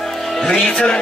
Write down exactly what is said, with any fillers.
Reason